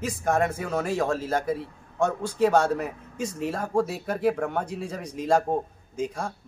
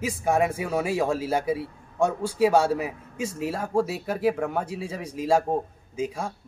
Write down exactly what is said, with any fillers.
इस कारण से उन्होंने यह लीला करी। और उसके बाद में इस लीला को देख करके ब्रह्मा जी ने जब इस लीला को देखा,